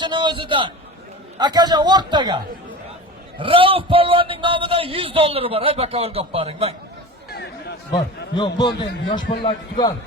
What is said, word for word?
o'zidan akajon o'rtaga Rauf polvonning nomidan yuz dollar bor. Ay bakovul qolib boring. Bak. Bor. Yo'q, bo'ldi endi. Yosh bolalar tugar.